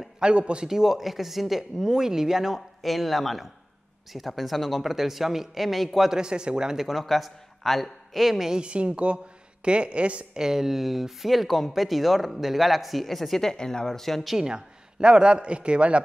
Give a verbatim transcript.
Algo positivo es que se siente muy liviano en la mano. Si estás pensando en comprarte el Xiaomi Mi I cuatro ese, seguramente conozcas al Mi I cinco, que es el fiel competidor del Galaxy S siete en la versión china. La verdad es que vale la